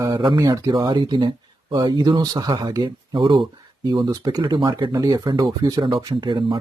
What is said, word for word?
rummy ಆಡ್ತಿರೋ ಆ ರೀತಿನೇ ಇದೂ ಸಹ ಹಾಗೆ ಅವರು ಈ ಒಂದು ಸ್ಪೆಕ್ಯುಲೇಟಿವ್ ಮಾರ್ಕೆಟ್ನಲ್ಲಿ F and future and option trade ಅನ್ನು